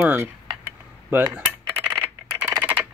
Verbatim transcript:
learn, but